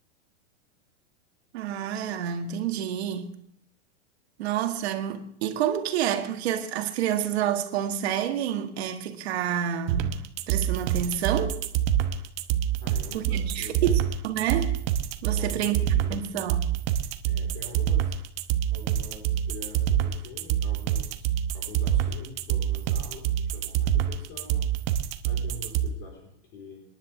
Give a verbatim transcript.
Ah, entendi. Nossa, e como que é? Porque as, as crianças elas conseguem é, ficar prestando atenção? Ah, é uma Porque é parte boa. difícil, né? Você prender atenção. É, tem algumas, algumas crianças, assim, alguns, alguns assuntos, algumas aulas que chamam mais atenção. Aí tem outras que eles acham que